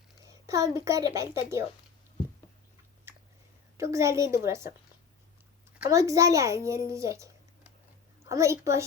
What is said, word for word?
Tam bir karamel tadı yok. Çok güzel değildi burası. Ama güzel yani, yenilecek. Ama ilk baş